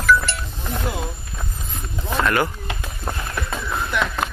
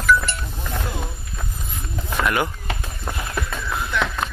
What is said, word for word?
hello